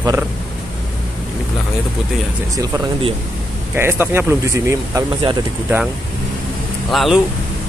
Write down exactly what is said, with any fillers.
Silver. Ini belakangnya itu putih ya, silver nanti ya. Kayaknya stoknya belum di sini, tapi masih ada di gudang. Lalu